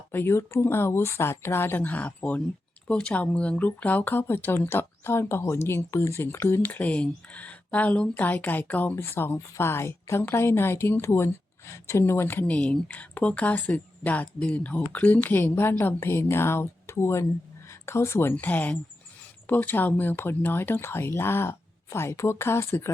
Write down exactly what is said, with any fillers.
ประยุทธ์พุ่งอาวุธศาสตราดังหาฝนพวกชาวเมืองรุกเร้าเข้าผจญท่อนประหลยิงปืนเสียงคลื่นเครงบ้างล้มตายก่ายกองเป็นสองฝ่ายทั้งไพร่นายทิ้งทวนชนวนเขนงพวกข้าศึกดาดดื่นโหคลื่นเครงบ้านลำเพงาวทวนเข้าสวนแทงพวกชาวเมืองพลน้อยต้องถอยล่าฝ่ายพวกข้าศึก